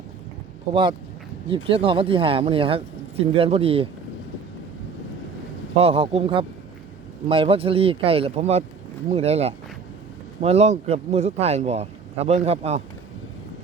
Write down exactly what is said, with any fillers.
เพราะว่ายี่สิบเจ็ดหอวันที่ห้ามันนี่ครับสิ้นเดือนพอดีพ่อขอกุ้มครับใหม่วัชรีใกล้แล้วผมว่ามือได้แหละมันล่องเกือบมือสุดท้ายบ่ถ้าเบิ้งครับเอา